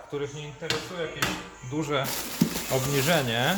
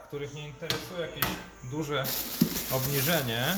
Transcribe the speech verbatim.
których nie interesuje jakieś duże obniżenie,